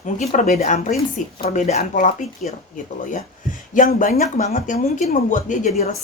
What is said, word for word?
Mungkin perbedaan prinsip, perbedaan pola pikir gitu loh ya. Yang banyak banget yang mungkin membuat dia jadi resah.